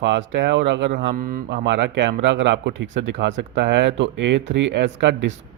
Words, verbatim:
Fast है। और अगर हम हमारा कैमरा अगर आपको ठीक से दिखा सकता है तो ए थ्री एस का डिस